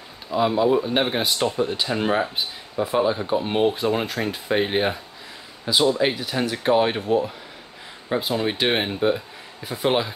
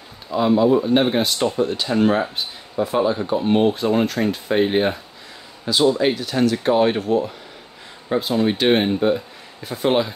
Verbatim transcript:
Um, I w I'm never going to stop at the ten reps, but I felt like I got more because I want to train to failure. And sort of eight to ten is a guide of what reps I want to be doing, but if I feel like I